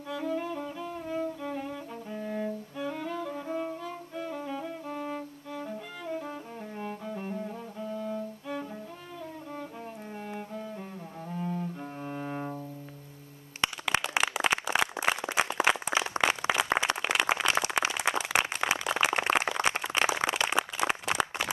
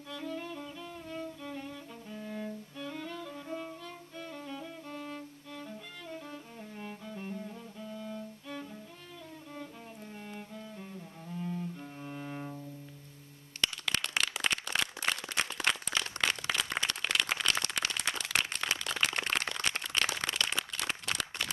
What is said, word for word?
(no speech)